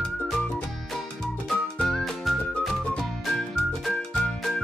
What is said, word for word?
(no speech)